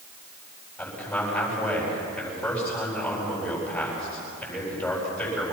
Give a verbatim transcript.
I've come out halfway, and the first time an automobile passed, I made the dark thicker